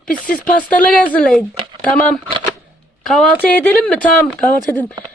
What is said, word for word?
Biz siz pastaları hazırlayın. Tamam. Kahvaltı edelim mi? Tamam kahvaltı edelim.